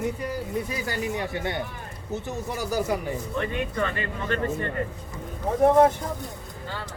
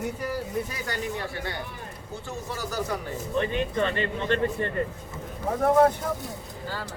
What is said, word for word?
নিচে নিচেই টানি নিয়ে আসে না, উঁচু করার দরকার নেই। ওই যে তো মগের বেশি হবে না না